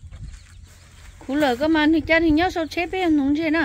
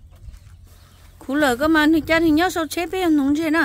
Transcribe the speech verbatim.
苦了个嘛，你家庭要说切片弄去呢。